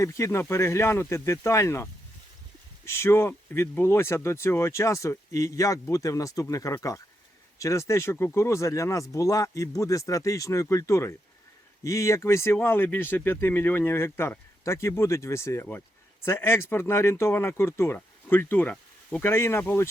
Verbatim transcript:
Необхідно переглянути детально, що відбулося до цього часу і як бути в наступних роках. Через те, що кукурудза для нас була і буде стратегічною культурою. Її як висівали більше п'яти мільйонів гектар, так і будуть висівати. Це експортно орієнтована культура. Україна отримує